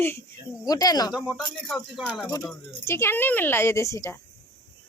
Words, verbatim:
गुटे न तो मटन नहीं खाउची कोला मटन चिकन नहीं मिलला जे देसीटा